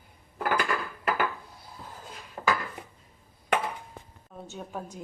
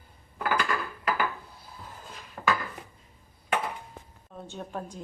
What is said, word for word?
ਜੀ ਆਪਾਂ ਜੀ